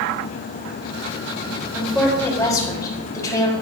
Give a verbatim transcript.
Unfortunately, westward, the trail